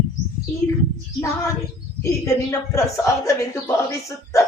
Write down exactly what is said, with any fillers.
ಈಗ ನಾನು ಈಗ ನಿನ್ನ ಪ್ರಸಾದವೆಂದು ಭಾವಿಸುತ್ತ